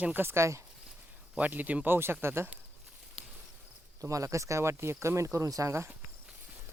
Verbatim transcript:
कसं काय वाटली तुम्ही पाहू शकता. तर तुम्हाला कसं काय वाटते कमेंट करून सांगा.